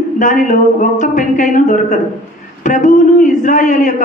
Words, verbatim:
దానిలో ఒక్క పెంకైనా దొరకదు. ప్రభువును ఇజ్రాయేలు యొక్క